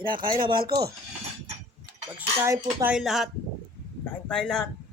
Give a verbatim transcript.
Kinakain na, mahal ko. Magsikain po tayo lahat. Kain tayo lahat.